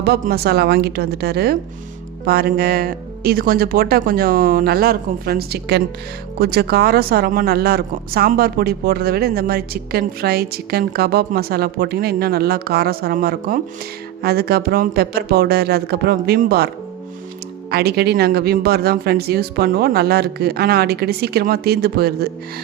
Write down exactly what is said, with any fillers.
Kebab masala வாங்கிட்டு வந்துட்டார். பாருங்கள், இது கொஞ்சம் போட்டால் கொஞ்சம் நல்லாயிருக்கும் ஃப்ரெண்ட்ஸ். சிக்கன் கொஞ்சம் காரசாரமாக நல்லாயிருக்கும். சாம்பார் பொடி போடுறத விட இந்த மாதிரி chicken fry, chicken kebab masala போட்டிங்கன்னா இன்னும் நல்லா காரசாரமாக இருக்கும். அதுக்கப்புறம் பெப்பர் பவுடர், அதுக்கப்புறம் விம் பார். அடிக்கடி நாங்கள் விம் பார் தான் ஃப்ரெண்ட்ஸ் யூஸ் பண்ணுவோம், நல்லாயிருக்கு. ஆனால் அடிக்கடி சீக்கிரமாக தீர்ந்து போயிடுது.